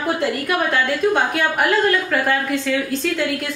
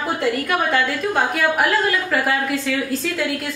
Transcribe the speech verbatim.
आपको तरीका बता देती हूँ, बाकी आप अलग अलग प्रकार के सेव इसी तरीके से